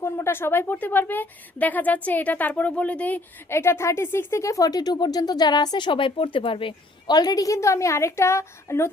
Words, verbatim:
কোন মোটা সবাই পড়তে পারবে দেখা যাচ্ছে এটা। তারপরে বলে দিই এটা থার্টি সিক্স থেকে ফর্টি টু পর্যন্ত যারা আছে সবাই পড়তে পারবে। অলরেডি কিন্তু আমি আরেকটা